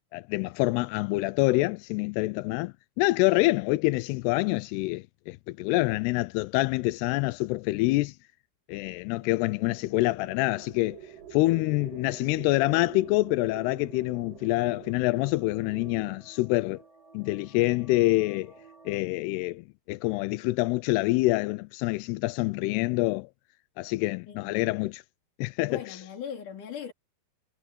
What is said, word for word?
de forma ambulatoria, sin estar internada. No, quedó re bien. Hoy tiene cinco años y es espectacular. Una nena totalmente sana, súper feliz. Eh, no quedó con ninguna secuela para nada. Así que fue un nacimiento dramático, pero la verdad que tiene un final, final hermoso porque es una niña súper inteligente. Eh, es como disfruta mucho la vida. Es una persona que siempre está sonriendo. Así que nos alegra mucho. Bueno, me alegro, me alegro.